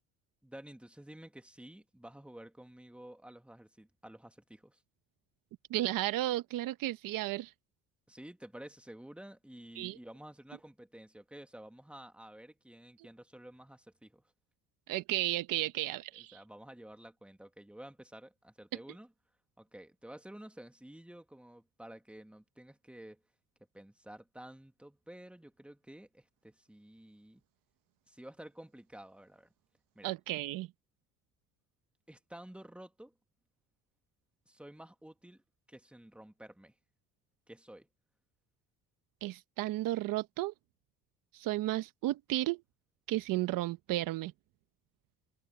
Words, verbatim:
Dani, entonces dime que sí vas a jugar conmigo a los ajerci- a los acertijos. Claro, claro que sí, a ver. ¿Sí? ¿Te parece segura? Y, y Sí. vamos a hacer una competencia, ¿ok? O sea, vamos a, a ver quién, quién resuelve más acertijos. Ok, ok, ok, a ver. O sea, vamos a llevar la cuenta, ¿ok? Yo voy a empezar a hacerte uno. Ok, te voy a hacer uno sencillo como para que no tengas que, que pensar tanto, pero yo creo que este sí, sí va a estar complicado. A ver, a ver. Mira, Ok. estando roto, soy más útil que sin romperme. ¿Qué soy? Estando roto, soy más útil que sin romperme.